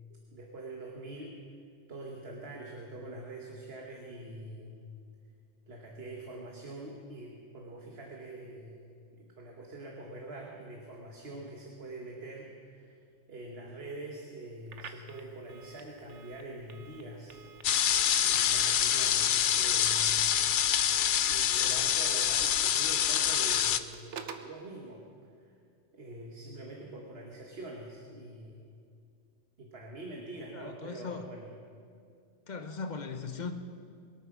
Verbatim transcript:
después del dos mil, todo instantáneo, sobre todo con las redes sociales y la cantidad de información, y porque vos fijate que con la cuestión de la posverdad y la información que se puede meter en las redes, eh, se puede polarizar y cambiar en días. Simplemente por polarizaciones y, y para mí mentiras, ¿no? Claro, todo eso, bueno. Claro, esa polarización